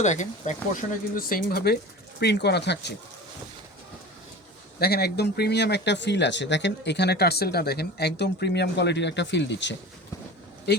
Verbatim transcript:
দেখেন ব্যাক পোর্শনে কিন্তু সেম ভাবে প্রিন্ট করা থাকছে, দেখেন একদম প্রিমিয়াম একটা ফিল আছে। দেখেন এখানে টার্সেলটা দেখেন একদম প্রিমিয়াম কোয়ালিটির একটা ফিল দিচ্ছে।